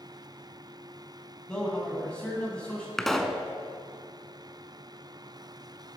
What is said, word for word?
Though, however, certain of the social